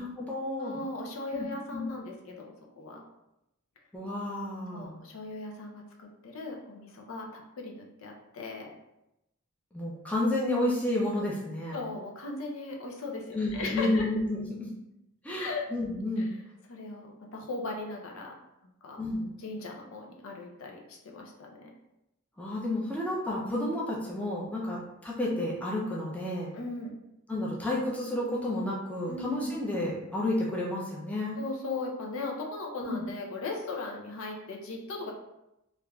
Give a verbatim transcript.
なるほど。そう、お醤油屋さんなんですけど、そこは。そう、おわあ。醤油屋さんが作ってるお味噌がたっぷり塗ってあって。もう完全に美味しいものですね。そう、もう完全に美味しそうですよね。うんうん。それをまた頬張りながら、なんか、うん。神社の方に歩いたりしてましたね。ああ、でもそれだったら子供たちもなんか食べて歩くので、うん。なんだろう、退屈することもなく、楽うん。しんで歩いてくれますよね。そうそう、やっぱね、男の子うん。なんで、こうレストランに入ってじっととか